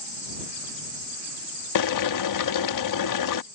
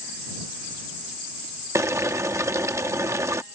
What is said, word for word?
(no speech)